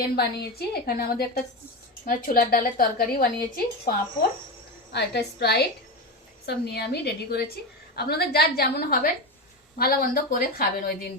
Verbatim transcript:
Chicken বানিয়েছি, এখানে আমাদের একটা মানে ছোলার ডালের তরকারি বানিয়েছি, পাঁপড় আর একটা স্প্রাইট সব নিয়ে আমি রেডি করেছি। আপনাদের যার যেমন হবেন ভালো মন্দ করে খাবেন ওই দিন।